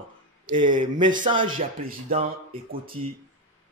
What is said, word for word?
eh, message à président et Koti